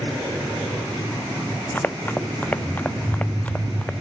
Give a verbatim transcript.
(no speech)